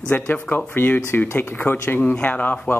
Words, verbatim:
Is that difficult for you to take your coaching hat off while